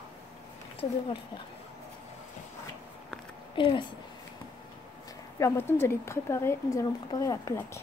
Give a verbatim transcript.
Ça devrait le faire. Et voici. Alors maintenant, vous allez préparer, nous allons préparer la plaque.